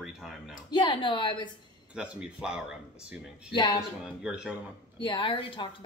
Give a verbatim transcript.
every time now. Yeah, no, I was... Because that's going to be flour, I'm assuming. She yeah. This one, you already showed them? Yeah, I already talked about